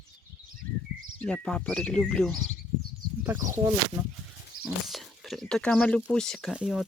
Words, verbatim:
Я папороть люблю. Так холодно. Ось така малюпусіка. І от